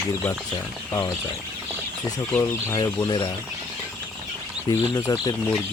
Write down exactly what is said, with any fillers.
মুরগির বাচ্চা পাওয়া যায়। যে সকল ভাই বোনেরা বিভিন্ন জাতের মুরগি